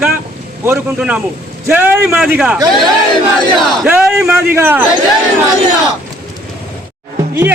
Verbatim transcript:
కోరుకుంటున్నాము. జై మాదిగ, జై మాదిగ.